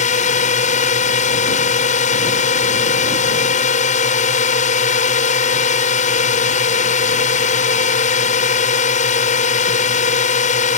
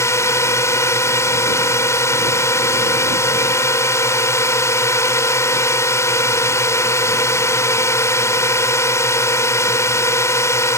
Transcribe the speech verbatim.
(no speech)